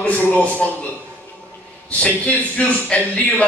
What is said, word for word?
Osmanlı sekiz yüz elli yıla